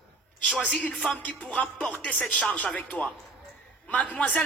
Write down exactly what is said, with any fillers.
Choisis une femme qui pourra porter cette charge avec toi. Mademoiselle